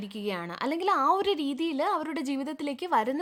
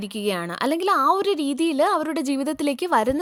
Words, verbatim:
ഇരിക്കുകയാണ് അല്ലെങ്കിൽ ആ ഒരു രീതിയിൽ അവരുടെ ജീവിതത്തിലേക്ക് വരുന്ന